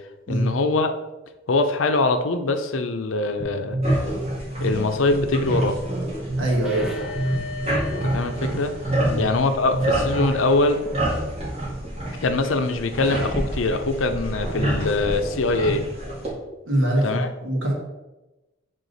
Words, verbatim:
ان امم. هو هو في حاله على طول، بس ال- المصايب بتجري وراه. ايوه ايوه. انت فاهم الفكره؟ يعني هو في في السيزون الاول كان مثلا مش بيكلم اخوه كتير، اخوه كان في السي اي اي. امم، عارفها تمام. وكان.